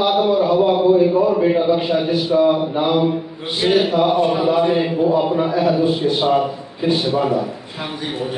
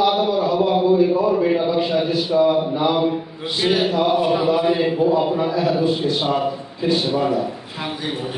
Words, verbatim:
आदम और हवा को एक और बेटा बख्शा जिसका नाम शेर था और खुदा ने वो अपना अहद उसके साथ फिर से बांधा।